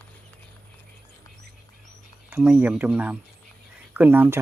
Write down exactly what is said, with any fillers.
ทำไมเหยี่ยมจมน้ำขึ้นน้ำช้า